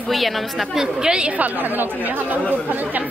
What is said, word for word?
Gå igenom en sån här pikgrej ifall det händer någonting med Johanna och går paniken.